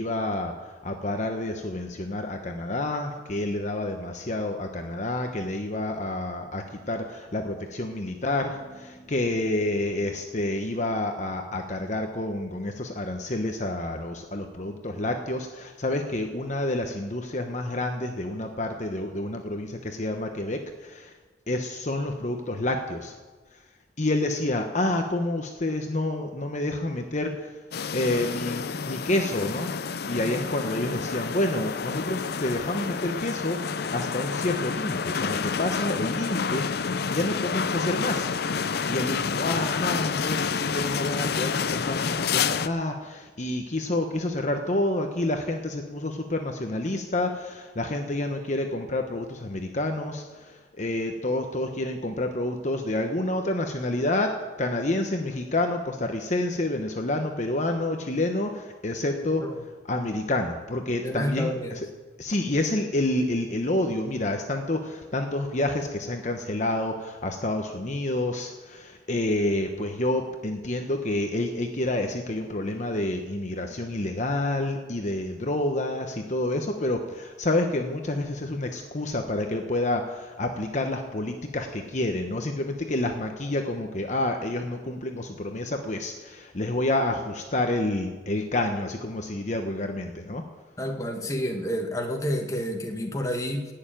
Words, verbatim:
iba a parar de subvencionar a Canadá, que él le daba demasiado a Canadá, que le iba a, a quitar la protección militar, que este, iba a, a cargar con, con estos aranceles a los, a los productos lácteos. Sabes que una de las industrias más grandes de una parte de, de una provincia que se llama Quebec es, son los productos lácteos. Y él decía, ah, ¿cómo ustedes no, no me dejan meter eh, mi, mi queso, ¿no? Y ahí es cuando ellos decían, bueno, nosotros te dejamos meter queso hasta un cierto límite. Cuando te pasa el límite, ya no podemos hacer más. Y él dijo, ah, no, no, no, no, no, y quiso, quiso cerrar todo. Aquí la gente se puso súper nacionalista, la gente ya no quiere comprar productos americanos, eh, todos, todos quieren comprar productos de alguna otra nacionalidad, canadiense, mexicano, costarricense, venezolano, peruano, chileno, excepto americano, porque también... Sí, y es el, el, el, el odio, mira, es tanto, tantos viajes que se han cancelado a Estados Unidos. Eh, pues yo entiendo que él, él quiera decir que hay un problema de inmigración ilegal y de drogas y todo eso, pero sabes que muchas veces es una excusa para que él pueda aplicar las políticas que quiere, ¿no? Simplemente que las maquilla como que, ah, ellos no cumplen con su promesa, pues les voy a ajustar el, el caño, así como se diría vulgarmente, ¿no? Tal cual, sí, eh, algo que, que, que vi por ahí